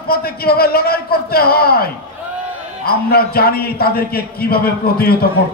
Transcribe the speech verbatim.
পথে কিভাবে লড়াই করতে হয় আমরা জানি, তাদেরকে কিভাবে প্রতিহত করতে